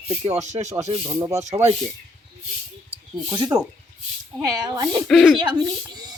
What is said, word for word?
থেকে অশেষ অশেষ ধন্যবাদ সবাইকে। খুশি তো? হ্যাঁ, অনেক খুশি আমি।